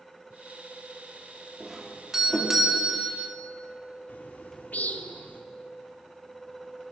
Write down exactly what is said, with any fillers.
(no speech)